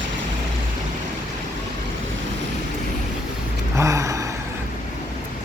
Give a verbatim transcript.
하...